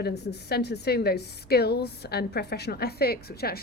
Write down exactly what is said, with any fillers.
and sentencing, those skills and professional ethics, which actually